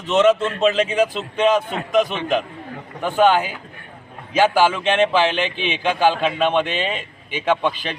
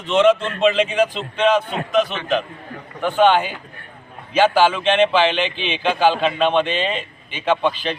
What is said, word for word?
जोरात ऊन पडलं की त्यात सुकता सुकता सुद्धा तसं आहे. या तालुक्याने पाहिलंय की एका कालखंडामध्ये एका पक्षाची